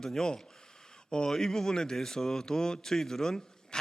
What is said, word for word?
거든요. 어, 이 부분에 대해서도 저희들은